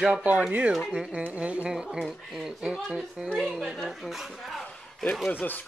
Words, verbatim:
jump on you. It was a